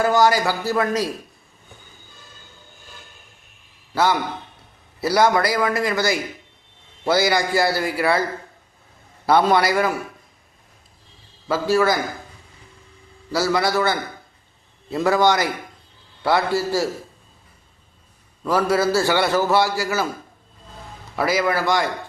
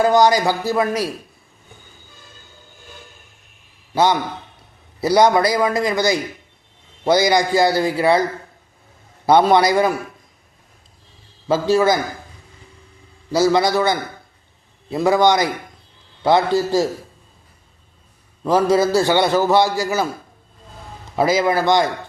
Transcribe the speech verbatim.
பகவானை பக்தி பண்ணி நாம் எல்லாம் அடைய வேண்டும் என்பதை உதயநாச்சியார் தெரிவிக்கிறாள். நாம் அனைவரும் பக்தியுடன் நல் மனதுடன் எம்பெருமானை பிரார்த்தித்து நோன்பிருந்து சகல சௌபாகியங்களும் அடைய வேண்டுமாய்